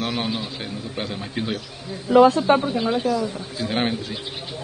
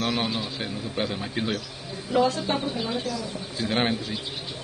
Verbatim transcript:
No, no, no sé, no se puede hacer más. ¿Quién soy yo? ¿Lo va a aceptar porque no le queda otra? Sinceramente, sí.